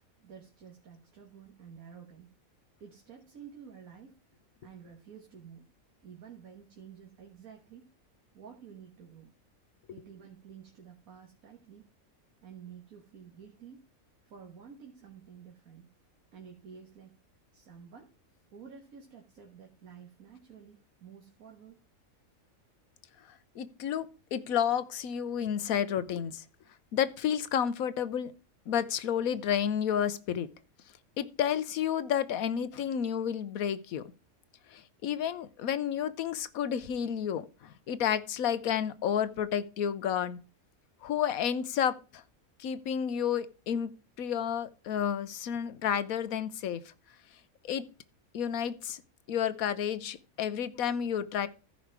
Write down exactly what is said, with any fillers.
That's just as stubborn and arrogant. It steps into your life and refuses to move, even when change is exactly what you need to do. It even clings to the past tightly and make you feel guilty for wanting something different. And it behaves like someone who refuses to accept that life naturally moves forward. It look it locks you inside routines that feels comfortable but slowly drain your spirit. It tells you that anything new will break you. Even when new things could heal you, it acts like an overprotective guard who ends up keeping you imprisoned rather than safe. It unites your courage every time you try,